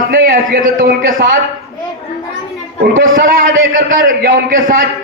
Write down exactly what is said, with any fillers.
अपनी हैसियत है तो उनके साथ उनको सलाह देकर कर या उनके साथ